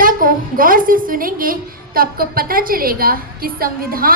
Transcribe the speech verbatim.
को गौर से सुनेंगे तो आपको पता चलेगा कि संविधान